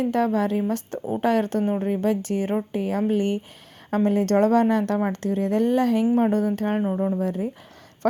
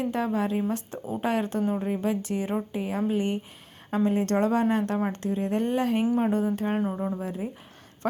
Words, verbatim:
ಇಂಥ ಭಾರಿ ಮಸ್ತ್ ಊಟ ಇರ್ತದೆ ನೋಡ್ರಿ. ಬಜ್ಜಿ, ರೊಟ್ಟಿ, ಅಂಬ್ಲಿ, ಆಮೇಲೆ ಜೋಳಬಾನ ಅಂತ ಮಾಡ್ತೀವಿ ರೀ. ಅದೆಲ್ಲ ಹೆಂಗೆ ಮಾಡೋದು ಅಂತ ಹೇಳಿ ನೋಡೋಣ ಬರ್ರಿ.